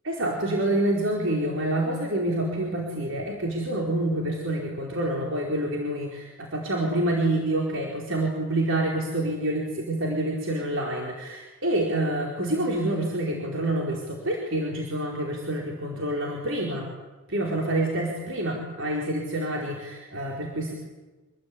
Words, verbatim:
Esatto, ci vado di mezzo anche io, ma la cosa che mi fa più impazzire è che ci sono comunque persone che controllano poi quello che noi, ehm, facciamo prima di di: "Okay, possiamo pubblicare questo video lez questa video lezione online". E, ehm, così come ci sono persone che controllano questo, perché non ci sono anche persone che controllano prima? Prima fanno fare il test prima ai selezionati, ehm, per ques